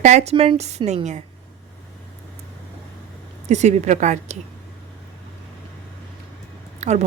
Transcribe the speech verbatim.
Attachments नहीं है किसी भी प्रकार की। और